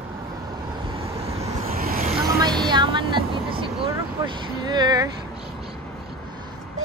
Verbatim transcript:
Mga mayayaman nandito siguro for sure.